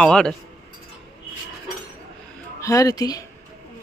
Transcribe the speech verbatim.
वाढ ह्या रीती